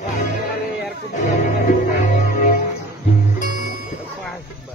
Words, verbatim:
(no speech)